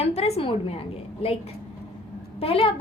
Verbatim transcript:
Empress mode में आ गए। Like पहले आप